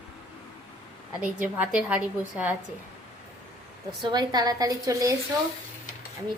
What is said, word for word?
আর এই যে ভাতের হাঁড়ি বসা আছে। তো সবাই তাড়াতাড়ি চলে এসো, আমি